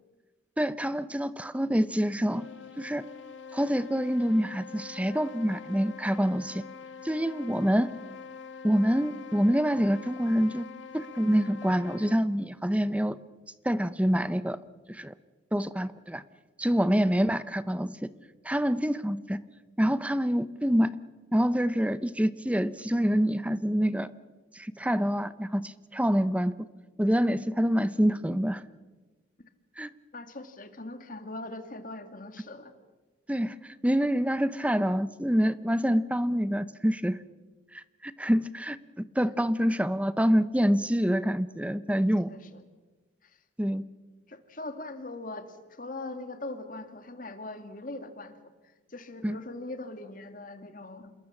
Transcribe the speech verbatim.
对，他们真的特别节省，就是好几个印度女孩子谁都不买那个开罐头器，就因为我们我们我们另外几个中国人就不吃那个罐头，就像你好像也没有再想去买那个就是豆子罐头，对吧？所以我们也没买开罐头器，他们经常吃，然后他们又不买，然后就是一直借其中一个女孩子的那个就是菜刀啊，然后去撬那个罐头，我觉得每次他都蛮心疼的。那确实，可能砍多了这菜刀也不能使了。对，明明人家是菜刀，现在完现在当那个就是当当成什么了？当成电锯的感觉在用。确实，对，说说到罐头，我除了那个豆子罐头，还买过鱼类的罐头，就是比如说 Lidl 里面的那种